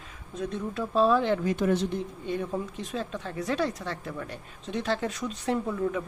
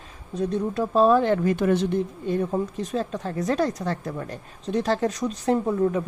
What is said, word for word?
যদি root of power এর ভিতরে যদি এইরকম কিছু একটা থাকে, যেটা ইচ্ছা থাকতে পারে, যদি থাকে শুধু সিম্পল রুট অফ